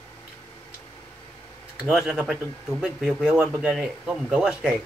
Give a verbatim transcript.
gawas lang kapay tubig, kuyaw-kuyawan pag gani, kung gawas kay